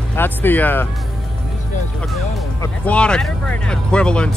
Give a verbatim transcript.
That's the uh, aquatic equivalent